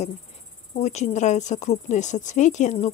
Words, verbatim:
Очень нравятся крупные соцветия, но